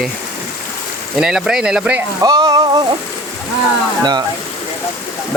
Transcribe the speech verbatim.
Inay la pre, inay la pre. Oo, oo, oo. Na.